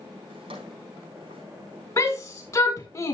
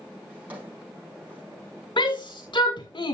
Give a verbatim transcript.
Mister P.